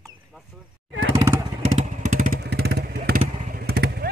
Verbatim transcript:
Nasıl?